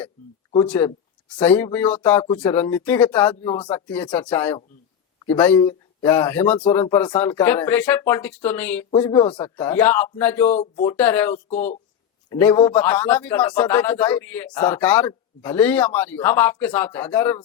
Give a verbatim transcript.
कुछ सही भी होता है, कुछ रणनीति के तहत भी हो सकती है चर्चाएं हो कि भाई या हेमंत सोरेन परेशान कर रहे हैं। प्रेशर पॉलिटिक्स तो नहीं है, कुछ भी हो सकता है, या अपना जो वोटर है उसको नहीं वो बताना भी मकसद है कि भाई सरकार भले ही हमारी हो, हम आपके साथ हैं। अगर